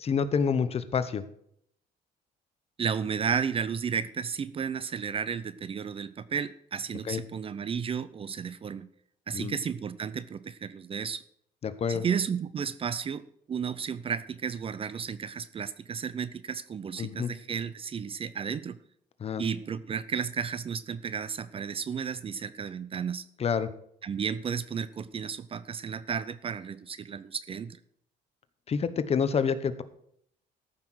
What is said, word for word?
si no tengo mucho espacio? La humedad y la luz directa sí pueden acelerar el deterioro del papel, haciendo que se Okey. ponga amarillo o se deforme. Así que Mm, es importante protegerlos de eso. de Si acuerdo. tienes un poco de espacio, una opción práctica es guardarlos en cajas plásticas herméticas con bolsitas de Ujú. gel de sílice adentro Ah, y procurar que las cajas no estén pegadas a paredes húmedas ni cerca de ventanas. claro. También puedes poner cortinas opacas en la tarde para reducir la luz que entra. Fíjate que no sabía que el pa